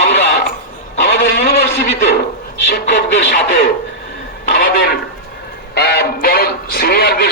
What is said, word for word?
আমরা আমাদের ইউনিভার্সিটিতেও শিক্ষকদের সাথে আমাদের বড় সিনিয়রদের